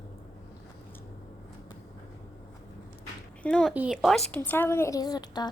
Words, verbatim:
Ну і ось кінцевий результат.